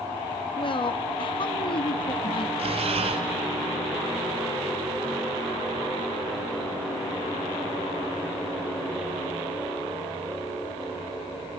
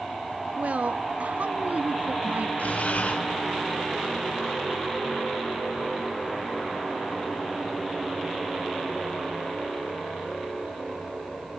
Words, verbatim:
Well, how will you cook beets?